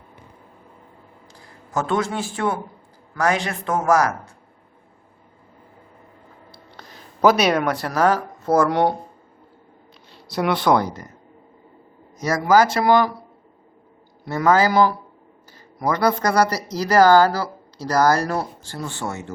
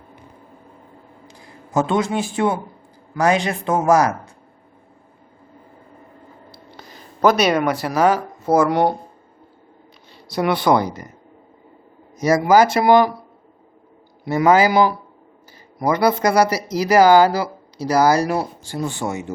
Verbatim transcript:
потужністю майже сто ватт. Подивимося на форму синусоїди. Як бачимо, ми маємо, можна сказати, ідеальну, ідеальну синусоїду.